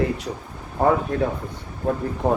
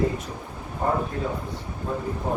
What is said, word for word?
H O or head office, what we call